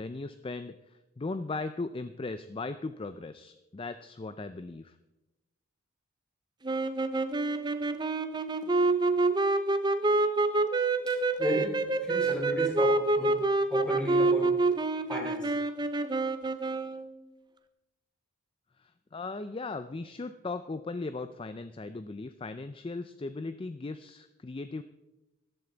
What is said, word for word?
When you spend, don't buy to impress, buy to progress. That's what I believe. Very few celebrities talk uh, openly about finance. Uh, yeah, we should talk openly about finance. I do believe financial stability gives creative